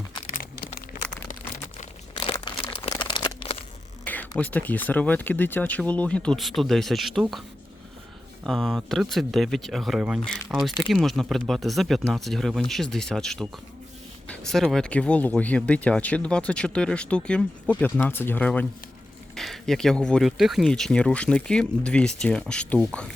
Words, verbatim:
Ось такі серветки дитячі вологі, тут сто десять штук, тридцять дев'ять гривень. А ось такі можна придбати за п'ятнадцять гривень, шістдесят штук. Серветки вологі дитячі, двадцять чотири штуки, по п'ятнадцять гривень. Як я говорю, технічні рушники, двісті штук,